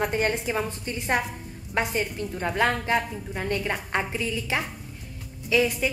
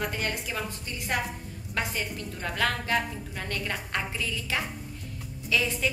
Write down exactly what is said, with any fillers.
materiales que vamos a utilizar va a ser pintura blanca, pintura negra, acrílica. Este